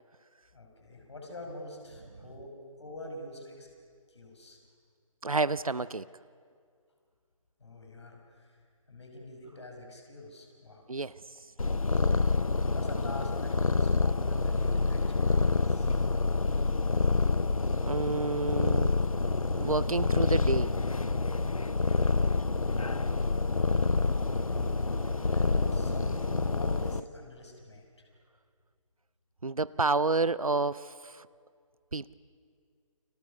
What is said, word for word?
Okay. What's your most o- overused excuse? I have a stomach ache. Oh, you are making it as excuse. Wow. Yes. What's the task that feels longer than it actually is? Mm, working through the day. And what's something you always underestimate? The power of people.